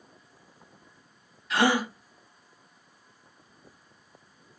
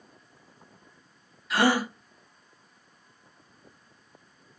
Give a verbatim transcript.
(no speech)